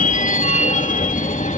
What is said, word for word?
(no speech)